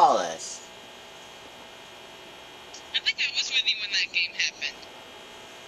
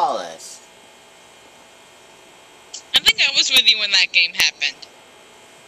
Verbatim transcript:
Alice. I think I was with you when that game happened.